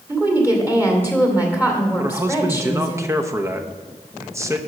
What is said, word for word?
I'm going to give Anne two of my cotton work spreadsheets. Her husband did not care for that. Sit